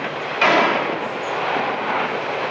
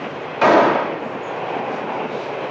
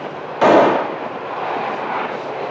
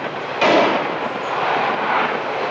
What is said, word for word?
(no speech)